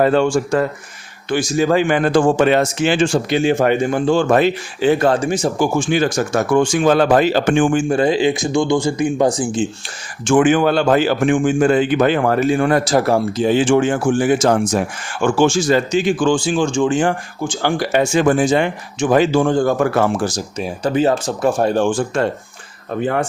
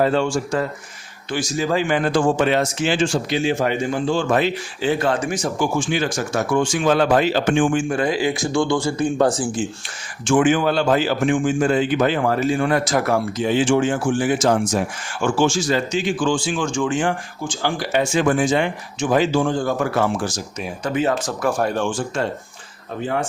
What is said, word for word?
फ़ायदा हो सकता है। तो इसलिए भाई मैंने तो वो प्रयास किए हैं जो सबके लिए फ़ायदेमंद हो। और भाई एक आदमी सबको खुश नहीं रख सकता। क्रॉसिंग वाला भाई अपनी उम्मीद में रहे एक से दो, दो से तीन पासिंग की। जोड़ियों वाला भाई अपनी उम्मीद में रहे कि भाई हमारे लिए इन्होंने अच्छा काम किया, ये जोड़ियाँ खुलने के चांस हैं। और कोशिश रहती है कि क्रॉसिंग और जोड़ियाँ कुछ अंक ऐसे बने जाएँ जो भाई दोनों जगह पर काम कर सकते हैं, तभी आप सबका फ़ायदा हो सकता है। अब यहाँ